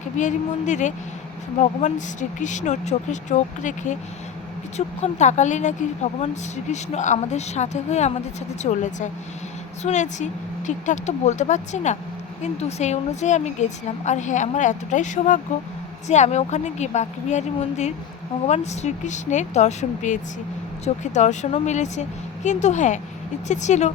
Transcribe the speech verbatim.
বিহারী মন্দিরে ভগবান শ্রীকৃষ্ণর চোখে চোখ রেখে কিছুক্ষণ তাকালেই নাকি ভগবান শ্রীকৃষ্ণ আমাদের সাথে হয়ে আমাদের সাথে চলে যায়। শুনেছি, ঠিকঠাক তো বলতে পারছি না, কিন্তু সেই অনুযায়ী আমি গেছিলাম। আর হ্যাঁ, আমার এতটাই সৌভাগ্য যে আমি ওখানে গিয়ে বাঁকে বিহারী মন্দির ভগবান শ্রীকৃষ্ণের দর্শন পেয়েছি, চোখে দর্শনও মিলেছে। কিন্তু হ্যাঁ, ইচ্ছে ছিল